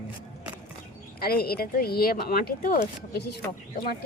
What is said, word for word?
আরে এটা তো ইয়ে মাটি তো বেশি শক্ত মাটি।